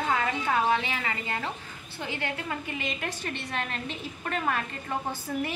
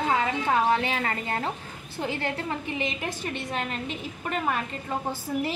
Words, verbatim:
హారం కావాలి అని అడిగాను. సో ఇదైతే మనకి లేటెస్ట్ డిజైన్ అండి, ఇప్పుడే మార్కెట్లోకి వస్తుంది.